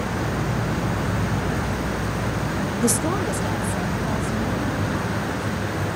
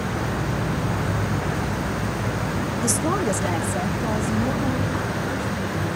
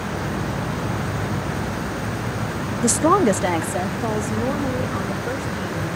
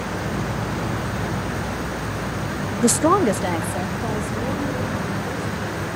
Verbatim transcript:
The strongest accent falls more